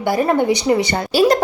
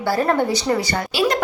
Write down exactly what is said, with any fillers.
பாரு நம்ம விஷ்ணு விஷால். இந்த